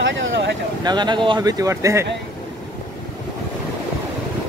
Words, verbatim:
नका नका वाह भीती वाटते.